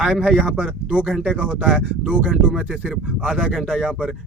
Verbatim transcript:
time है यहाँ पर दो घंटे का होता है, दो घंटों में से सिर्फ आधा घंटा यहाँ पर